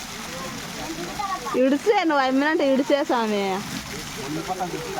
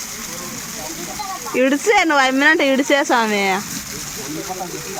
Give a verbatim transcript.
ఇడిచే నువ్వు అమ్మినంటే ఇడిచే స్వామి.